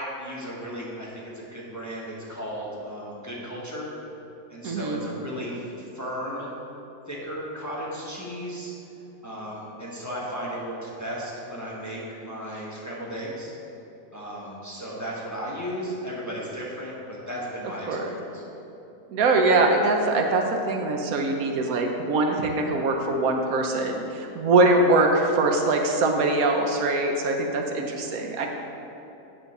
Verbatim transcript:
I use a really, I think it's a good brand. It's called um, Good Culture. And so mm-hmm. it's a really firm, thicker cottage cheese. Um, and so I find it works best when I make my scrambled eggs. Um, so that's what I use. Everybody's different, but that's been Of my course. experience. No, yeah, and that's uh, that's the thing that's so unique is like one thing that could work for one person wouldn't work for s- like somebody else, right? So I think that's interesting.